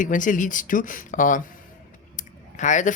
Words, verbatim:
frequency leads to uh, higher the